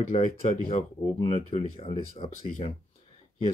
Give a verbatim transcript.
Gleichzeitig auch oben natürlich alles absichern.